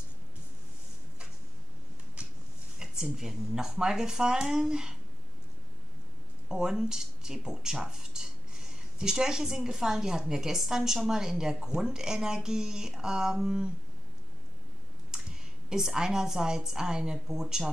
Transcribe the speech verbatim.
Jetzt sind wir nochmal gefallen. Und die Botschaft. Die Störche sind gefallen, die hatten wir gestern schon mal in der Grundenergie. Ähm, ist einerseits eine Botschaft,